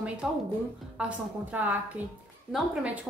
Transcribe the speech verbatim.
momento algum ação contra a acne, não promete